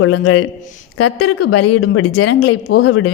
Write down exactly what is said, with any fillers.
கொள்ளுங்கள். கர்த்தருக்கு பலியிடும்படி ஜனங்களை போக விடுவேன்.